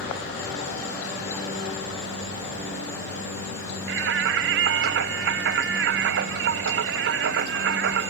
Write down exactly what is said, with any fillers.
(no speech)